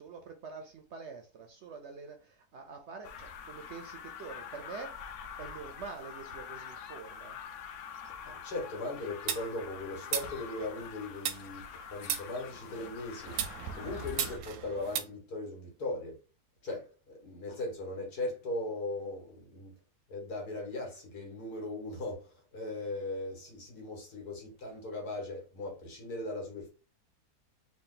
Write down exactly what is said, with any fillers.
solo a prepararsi in palestra, solo ad allenare, a, a fare, cioè, come pensi che torni? Per me è normale che sia così in forma. Certo, ma anche perché poi dopo quello stop che lui ha avuto di quattordici tre mesi, comunque lui si è portato avanti vittorie su vittorie. Cioè, nel senso, non è certo eh, da meravigliarsi che il numero uno eh, si, si dimostri così tanto capace, mo a prescindere dalla super